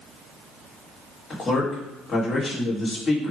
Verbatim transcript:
The clerk, by direction of the Speaker,